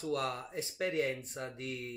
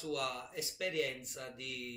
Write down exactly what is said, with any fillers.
sua esperienza di